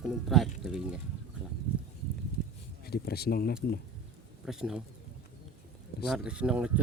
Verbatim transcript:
Kena drive tadinya. Di Presnong nak, Presnong. Ngar Presnong